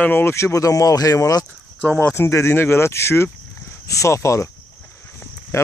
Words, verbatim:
Yəni olub ki, burada mal heyvanat cəmaatın dediyinə görə düşüb, su aparıb.